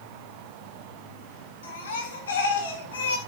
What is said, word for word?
(no speech)